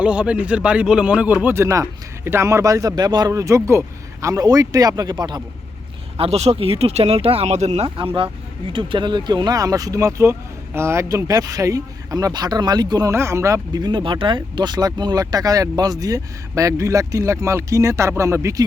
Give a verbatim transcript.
ভালো হবে, নিজের বাড়ি বলে মনে করব যে না এটা আমার বাড়িতে ব্যবহার করার যোগ্য, আমরা ওইটাই আপনাকে পাঠাবো। আর দর্শক, ইউটিউব চ্যানেলটা আমাদের না, আমরা ইউটিউব চ্যানেলের কেউ না, আমরা শুধুমাত্র একজন ব্যবসায়ী, আমরা ভাটার মালিকগণ না। আমরা বিভিন্ন ভাটায় দশ লাখ পনেরো লাখ টাকা অ্যাডভান্স দিয়ে বা এক দুই লাখ তিন লাখ মাল কিনে তারপর আমরা বিক্রি